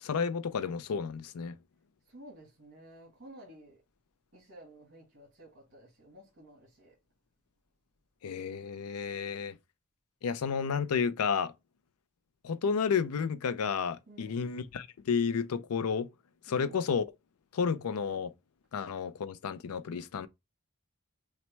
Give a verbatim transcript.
サラエボとかでもそうなんですね。そうですね。かなりイスラムの雰囲気は強かったですよ。モスクもあるし。へえ。いや、その、なんというか、異なる文化がうん。入り乱れているところ、それこそトルコの、あの、コンスタンティノープル、イスタン